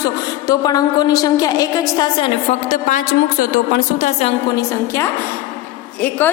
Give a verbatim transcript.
તો પણ અંકોની સંખ્યા એક જ થશે અને ફક્ત પાંચ મૂકશો તો પણ શું થશે? અંકોની સંખ્યા એક જ